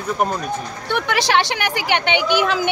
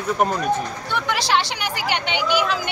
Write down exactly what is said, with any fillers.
जो कम होनी चाहिए। तो प्रशासन ऐसे कहता है कि हमने